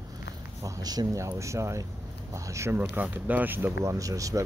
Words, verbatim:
Hashem Yahushai, Hashem Rakakadash, double honors and respect.